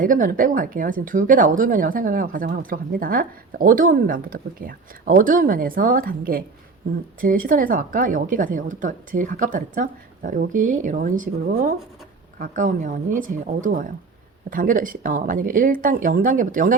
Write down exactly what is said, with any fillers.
밝은 면은 빼고 갈게요. 지금 두 개 다 어두운 면이라고 생각하고 가정하고 들어갑니다. 어두운 면부터 볼게요. 어두운 면에서 단계. 음, 제 시선에서 아까 여기가 제일 어둡다, 제일 가깝다 그랬죠? 자, 여기 이런 식으로 가까운 면이 제일 어두워요. 단계를, 어, 만약에 일 단, 영 단계부터, 영 단계